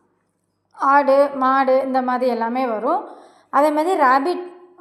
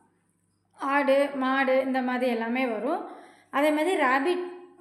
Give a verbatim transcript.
ஆடு மாடு இந்த மாதிரி எல்லாமே வரும். அதே மாதிரி ரேபிட்